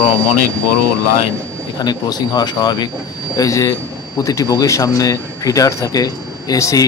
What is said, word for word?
অনেক বড় লাইন এখানে ক্রসিং হওয়া স্বাভাবিক। এই যে প্রতিটি বগির সামনে ফিডার থাকে, এসি